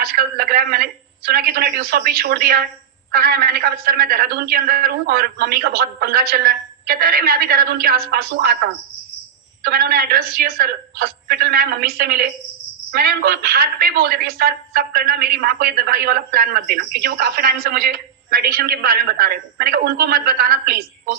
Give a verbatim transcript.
आजकल लग रहा है, मैंने सुना कि तूने ट्यूसॉप भी छोड़ दिया है, कहाँ है? मैंने कहा सर मैं देहरादून के अंदर हूँ और मम्मी का बहुत पंगा चल रहा है। कहते अरे मैं भी देहरादून के आसपास हूँ, आता हूँ। तो मैंने उन्हें एड्रेस दिया, सर हॉस्पिटल में मम्मी से मिले। मैंने उनको हाथ पे बोल दिया सर सब करना, मेरी माँ को ये दवाई वाला प्लान मत देना, क्योंकि वो काफी टाइम से मुझे मेडिसिन के बारे में बता रहे थे। मैंने कहा उनको मत बताना प्लीज।